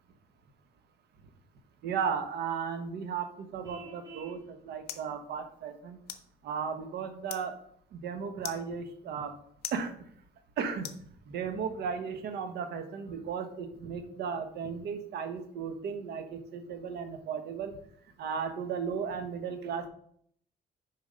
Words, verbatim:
Yeah, and we have to sum up the pros as like uh, fast fashion uh, because the democratization uh, democratization of the fashion because it makes the trendy stylish clothing like accessible and affordable uh, to the low and middle class